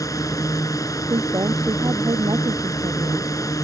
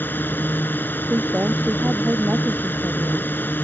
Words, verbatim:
His band still had heard nothing since February.